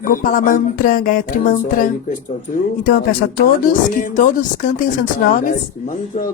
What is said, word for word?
Gopala Mantra, Gayatri Mantra. Então eu peço a todos que todos cantem os santos nomes